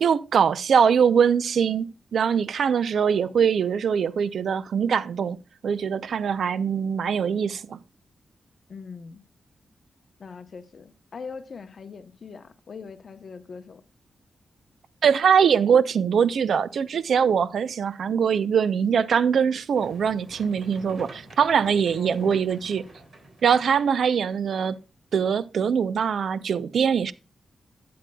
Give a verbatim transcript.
又搞笑又温馨，然后你看的时候也会有的时候也会觉得很感动，我就觉得看着还蛮有意思的。嗯，那确实，I U 居然还演剧啊！我以为他是个歌手。对，他还演过挺多剧的。就之前我很喜欢韩国一个明星叫张根硕，我不知道你听没听说过，他们两个也演过一个剧，然后他们还演那个德德鲁纳酒店也是。